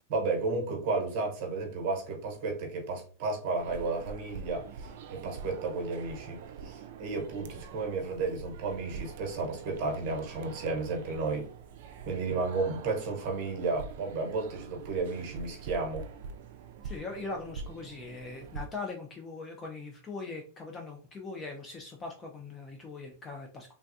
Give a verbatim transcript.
Vabbè, comunque qua l'usanza, per esempio, Pasqua e Pasquetta è che Pas- Pasqua la fai con la famiglia e Pasquetta con gli amici. E io appunto, siccome i miei fratelli sono un po' amici, spesso la Pasquetta alla fine la facciamo insieme, sempre noi. Quindi rimango un pezzo in famiglia, vabbè, a volte ci sono pure gli amici, mischiamo. Sì, io, io la conosco così, eh, Natale con chi vuoi, con i tuoi e Capodanno con chi vuoi, e lo stesso Pasqua con eh, i tuoi e Ca- e Pasqua